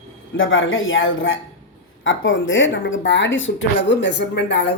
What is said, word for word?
இந்த பாருங்கள் ஏழரை. அப்போ வந்து நம்மளுக்கு பாடி சுற்றளவு மெஷர்மெண்ட் அளவு